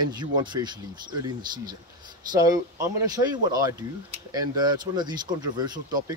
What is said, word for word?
and you want fresh leaves early in the season. So I'm going to show you what I do, and uh, it's one of these controversial topics.